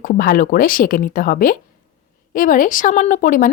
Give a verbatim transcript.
খুব ভালো করে সেঁকে নিতে হবে। এবারে সামান্য পরিমাণে